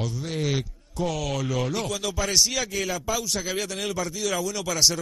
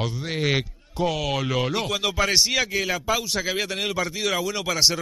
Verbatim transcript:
de Cololó. Y cuando parecía que la pausa que había tenido el partido era bueno para hacer